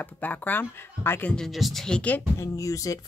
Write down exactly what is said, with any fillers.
type of background, I can just take it and use it